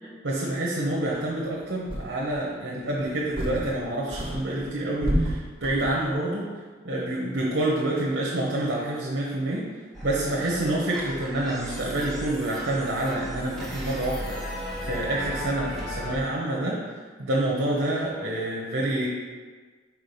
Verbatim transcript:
بس باحس إن هو بيعتمد أكتر على يعني قبل كده دلوقتي أنا ما أعرفش عشان بقى لي كتير أوي بعيد عنه برضه. آآ بي بيُقال دلوقتي ما بقاش معتمد على الحفظ مية في المية بس باحس إن هو فكرة إن أنا مستقبلي كله يعتمد على إن أنا أمتحن مرة واحدة في آخر سنة في ثانوية عامة ده، ده الموضوع ده آآ very